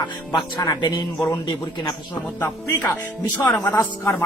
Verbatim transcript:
বাতসানা, Benin, Burundi, Burkina Faso, মধ্য Africa, মিশর, Madagascar,